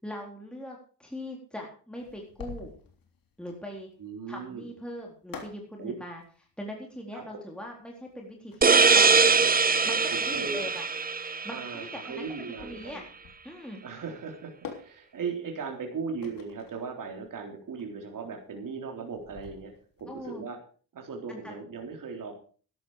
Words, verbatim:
เราเลือกที่จะไม่ไปกู้หรือไปอืทำหนี้มเพิ่มหรือไปยืมคนโอ้อื่นมาดังนั้นวิธีคเนี้ยเรารับผมถือว่าไม่ใช่เป็นวิธีที่ถูกต้องมันก็เป็นหนี้เหมือนเดิมอะบางอาคนที่จากคนนั้นก็ไปเป็นคนนี้อะอืมไอ้ไอ้การไปกู้ยืมอย่างงี้ครับจะว่าไปแล้วการไปกู้ยืมโดยเฉพาะแบบเป็นหนี้นอกระบบอะไรอย่างเงี้ยผมเออรู้สึกว่าอาส่วนตัวผมอันตยังยังไม่เคยลอง